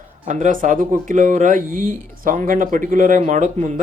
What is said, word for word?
ಅಂದ್ರೆ ಸಾಧು ಕೋಕಿಲ ಅವರ ಈ ಸಾಂಗನ್ನು ಪರ್ಟಿಕ್ಯುಲರ್ ಆಗಿ ಮಾಡೋದು ಮುಂದೆ